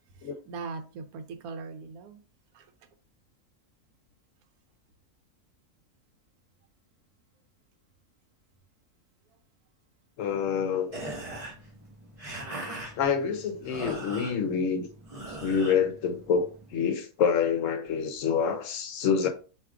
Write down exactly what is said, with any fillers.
that you particularly love? Uh, I recently reread reread the book If by Marcus Zuaks, Zuzak.